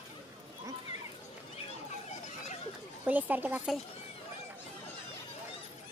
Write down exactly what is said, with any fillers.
Police sir के पास चले।